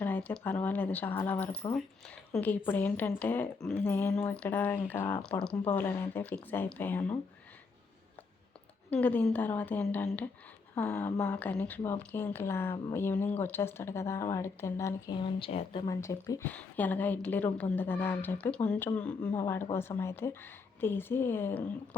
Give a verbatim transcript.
ఇక్కడైతే పర్వాలేదు చాలా వరకు. ఇంక ఇప్పుడు ఏంటంటే నేను ఇక్కడ ఇంకా పడుకుని పోవాలని అయితే ఫిక్స్ అయిపోయాను. ఇంకా దీని తర్వాత ఏంటంటే మా కనీష్ బాబుకి ఇంకా ఈవినింగ్ వచ్చేస్తాడు కదా, వాడికి తినడానికి ఏమని చేద్దామని చెప్పి ఎలాగ ఇడ్లీ రుబ్బు ఉంది కదా అని చెప్పి కొంచెం వాడి కోసం అయితే తీసి